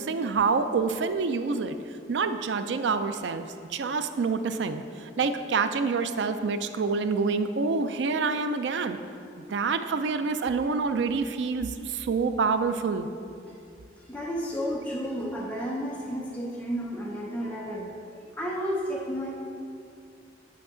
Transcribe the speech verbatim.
Noticing how often we use it, not judging ourselves, just noticing, like catching yourself mid scroll and going, oh, here I am again. That awareness alone already feels so powerful. That is so true. Awareness is different on another level. I once checked my